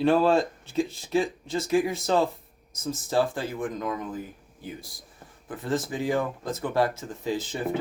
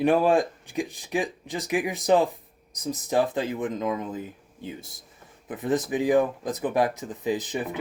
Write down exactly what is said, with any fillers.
You know what? Get, get, just get yourself some stuff that you wouldn't normally use. But for this video, let's go back to the phase shift.